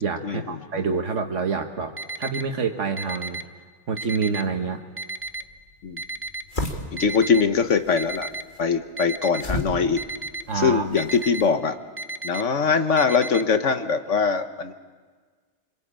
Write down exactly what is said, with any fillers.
อยากให้ลองไปดูถ้าแบบเราอยากแบบถ้าพี่ไม่เคยไปทางโฮจิมินห์อะไรเงี้ยจริงๆโฮจิมินห์ก็เคยไปแล้วล่ะไปไปก่อนฮานอยอีกซึ่งอย่างที่พี่บอกอ่ะนานมากแล้วจนกระทั่งแบบว่ามัน